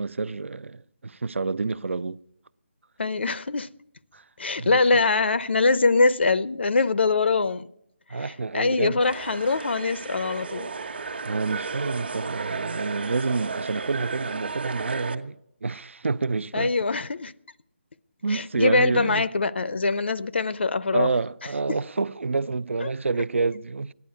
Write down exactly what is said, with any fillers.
سر مش راضيين يخرجوه. أيوه. لا، لا، إحنا لازم نسأل، نفضل وراهم. آه، إحنا أي بجد فرح هنروح هنسأل على طول. أنا مش فاهم طب يعني لازم عشان آكلها كده أبقى آخدها معايا يعني مش فاهم. أيوه. بس جيب يعني علبة معاك بقى زي ما الناس بتعمل في الأفراح. آه، آه الناس اللي بتبقى ماشية بأكياس دي